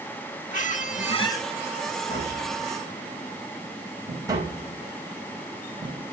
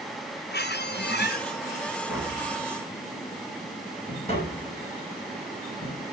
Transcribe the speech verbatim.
(no speech)